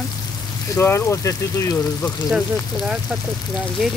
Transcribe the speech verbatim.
Şu an o sesi duyuyoruz bakın. Cazırtılar, patırtılar geliyor.